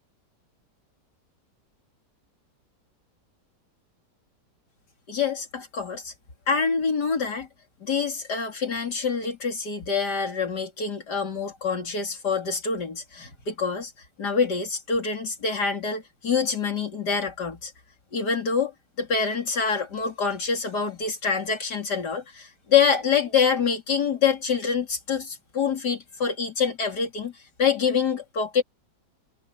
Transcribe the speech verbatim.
Yes, of course. And we know that these uh, financial literacy they are making uh, more conscious for the students, because nowadays students they handle huge money in their accounts. Even though the parents are more conscious about these transactions and all, they are like they are making their children to spoon feed for each and everything by giving pocket